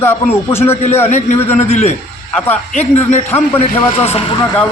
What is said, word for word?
आपण उपोषणं केले, अनेक निवेदनं दिले. आता एक निर्णय ठामपणे ठेवायचा संपूर्ण गाव